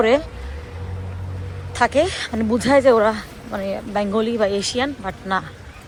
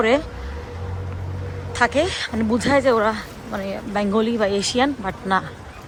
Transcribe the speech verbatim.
করে থাকে, মানে বোঝায় যে ওরা মানে বেঙ্গলি বা এশিয়ান, বাট না,